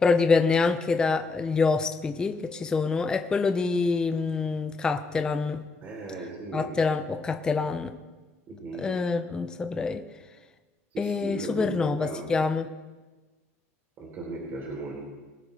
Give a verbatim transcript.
però dipende anche dagli ospiti che ci sono, è quello di mm, Cattelan. Eh, sì. Cattelan o Cattelan, Mhm. eh, non saprei. Sì, sì, E l'ho Supernova si sentito. chiama. Anche a me piace molto.